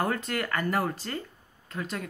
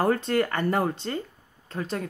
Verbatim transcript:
나올지 안 나올지 결정이